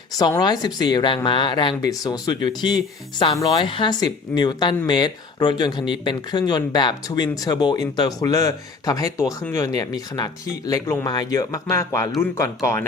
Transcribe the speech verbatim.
สองร้อยสิบสี่แรงม้าแรงบิดสูงสุดอยู่ที่สามร้อยห้าสิบนิวตันเมตรรถยนต์คันนี้เป็นเครื่องยนต์แบบ Twin Turbo Intercooler ทำให้ตัวเครื่องยนต์เนี่ยมีขนาดที่เล็กลงมาเยอะมากๆกว่ารุ่นก่อนๆ